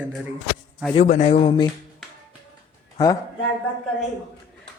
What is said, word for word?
અંદરથી આજે બનાવ્યું મમ્મી? હા, દાળ ભાત કરાવી.